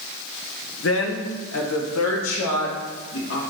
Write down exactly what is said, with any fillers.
Then, at the third shot, the